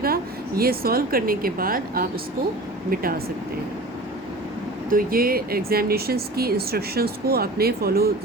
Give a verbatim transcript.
ये सॉल्व करने के बाद आप इसको मिटा सकते हैं। तो ये एग्ज़ामिनेशंस की इंस्ट्रक्शंस को आपने फॉलो